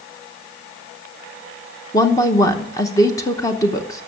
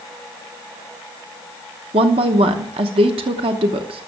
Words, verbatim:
One by one, as they took out the books,